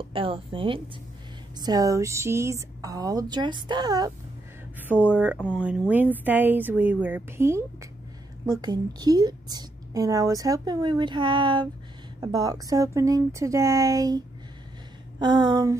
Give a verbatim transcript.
elephant. So she's all dressed up for on Wednesdays we wear pink, looking cute. And I was hoping we would have a box opening today. Um,